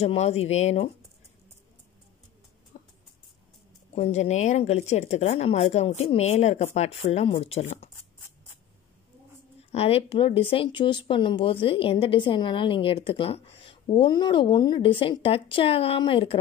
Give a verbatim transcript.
கொஞ்சமாக இது வேணும். கொஞ்சம் நேரம் கழித்து எடுத்துக்கலாம். நம்ம அதுக்காகட்டி மேலே இருக்க பார்ட் ஃபுல்லாக முடிச்சிடலாம். அதே போல் டிசைன் சூஸ் பண்ணும்போது எந்த டிசைன் வேணாலும் நீங்கள் எடுத்துக்கலாம். ஒன்றோட ஒன்று டிசைன் டச் ஆகாமல் இருக்கிற